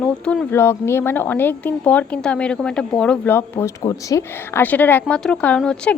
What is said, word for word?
নতুন ব্লগ নিয়ে, মানে অনেক দিন পর কিন্তু আমি এরকম একটা বড় ব্লগ পোস্ট করছি। আর সেটার একমাত্র কারণ হচ্ছে